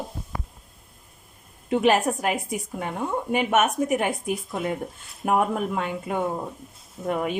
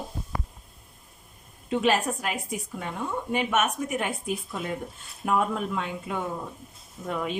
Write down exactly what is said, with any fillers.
Two glasses rice తీసుకున్నాను. నేను basmati rice తీసుకోలేదు, నార్మల్ మా ఇంట్లో